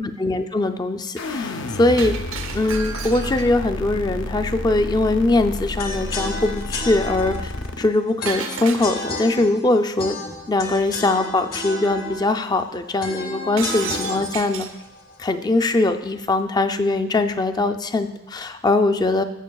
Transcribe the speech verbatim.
很严重的东西。所以，嗯，不过确实有很多人，他是会因为面子上的这样过不去而说着不可松口的。但是如果说两个人想要保持一段比较好的这样的一个关系的情况下呢，肯定是有一方他是愿意站出来道歉的。而我觉得